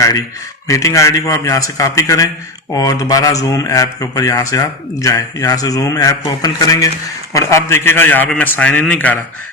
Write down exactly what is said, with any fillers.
ID. Meeting ID को आप यहाँ से कॉपी करें और दोबारा जूम ऐप के ऊपर यहाँ से आप जाएं। यहाँ से जूम ऐप को ओपन करेंगे और अब देखिएगा यहाँ पे मैं साइन इन नहीं कर रहा,